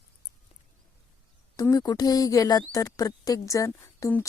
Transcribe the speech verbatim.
तुम्ही कुठेही गेलात तर प्रत्येक जण तुमची